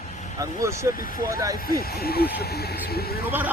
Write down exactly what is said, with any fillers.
and worship before thy feet. And worship, we know about that.